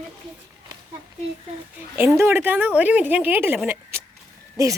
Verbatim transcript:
എന്ത് കൊടുക്കാന്നോ? ഒരു മിനിറ്റ്, ഞാൻ കേട്ടില്ല പിന്നെ.